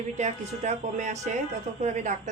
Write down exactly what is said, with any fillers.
টিভিটা কিছুটা কমে আসে ততক্ষণ আমি ডাক্তার